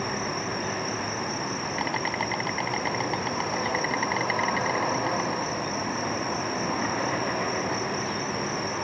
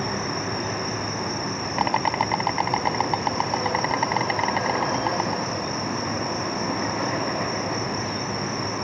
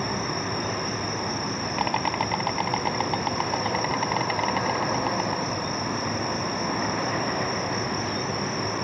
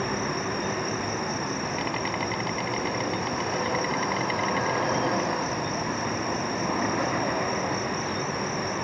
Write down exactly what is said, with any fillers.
(no speech)